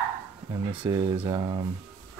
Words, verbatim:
And this is um,